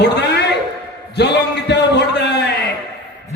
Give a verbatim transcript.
Vote দেয়, জলঙ্গিতেও vote দেয়।